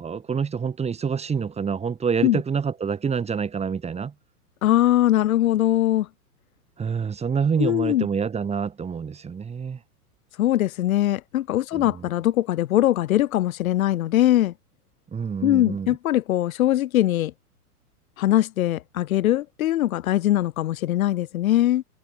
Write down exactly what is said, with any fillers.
あ、この人ほんとに忙しいのかな、ほんとはやうん。りたくなかっただけなんじゃないかなみたいな。ああ、なるほど。うーん、そんな風に思われてうん。も嫌だなって思うんですよね。そうですね。なんか嘘だったうん。らどこかでボロが出るかもしれないので、うんううん、んうん。やっぱりこう正直に話してあげるっていうのが大事なのかもしれないですね。